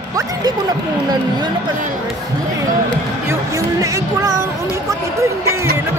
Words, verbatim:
Ba't hindi ko napunan yun? Yung, yung leeg ko lang umikot, ito hindi.